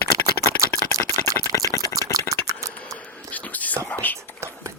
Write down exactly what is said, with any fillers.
Dites-nous si ça marche.